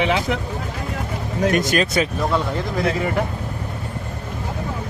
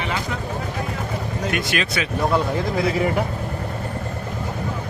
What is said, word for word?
तीनशे एकसष्ट लोकल का, ये तो मेरी ग्रेट है।